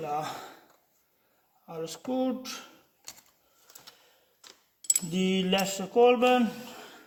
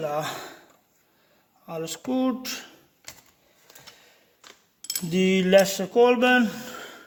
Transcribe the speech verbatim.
Alles gut. Die letzte Kolben